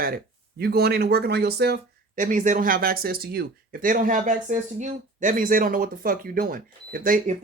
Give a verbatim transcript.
at it. You going in and working on yourself, that means they don't have access to you. If they don't have access to you, that means they don't know what the fuck you're doing. If they if